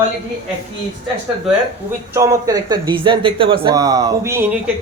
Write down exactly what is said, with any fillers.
quality একই স্ট্যাশটার drawer, খুবই চমৎকার একটা ডিজাইন দেখতে পাচ্ছেন, খুবই ইউনিক